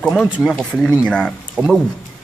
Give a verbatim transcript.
Comment tu m'as fait faire les lignes là? On m'a où?